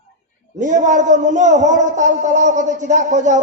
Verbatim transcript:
निया बार दो नुनो होड़ ताल तलाव कते चिदा खोजा